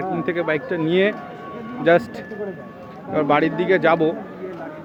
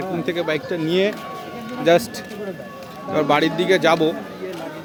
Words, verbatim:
থেকে বাইকটা নিয়ে জাস্ট বাড়ির দিকে যাব।